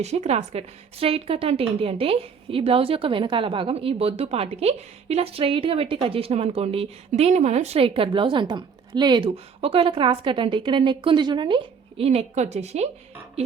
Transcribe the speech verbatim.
Cross cut. Straight cut అంటే ఏంటి అంటే ఈ బ్లౌజ్ యొక్క వెనకాల భాగం ఈ బొద్దు పాటికి ఇలా స్ట్రైట్గా పెట్టి కట్ చేసినాం అనుకోండి, దీన్ని మనం స్ట్రైట్ కట్ బ్లౌజ్ అంటాం. లేదు ఒకవేళ క్రాస్ కట్ అంటే ఇక్కడ నెక్ ఉంది చూడండి, ఈ నెక్ వచ్చేసి